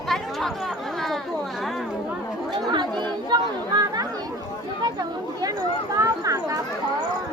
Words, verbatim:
白鹿炒多啊，炒多啊。我哋中午啊，當時要俾上點六包麻夾婆。